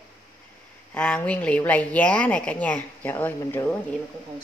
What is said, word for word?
À, nguyên liệu là giá này cả nhà. Trời ơi, mình rửa vậy mà cũng còn